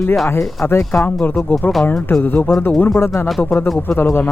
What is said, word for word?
आहे. आता एक काम करतो, गोप्रो काढून ठेवतो. जोपर्यंत ऊन पडत नाही ना तोपर्यंत गोप्रो चालू करणार.